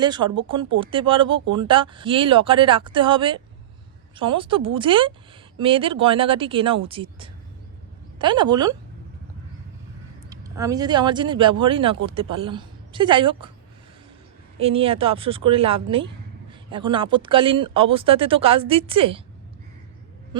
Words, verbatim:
সর্বক্ষণ পড়তে পারবো, কোনটা গিয়েই লকারে রাখতে হবে, সমস্ত বুঝে মেয়েদের গয়নাগাটি কেনা উচিত, তাই না বলুন? আমি যদি আমার জিনিস ব্যবহারই না করতে পারলাম, সে যাই হোক, এ নিয়ে এত আফসোস করে লাভ নেই। এখন আপৎকালীন অবস্থাতে তো কাজ দিচ্ছে।